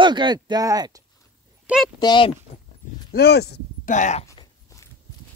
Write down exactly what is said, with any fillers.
Look at that! Get them! Lewis is back!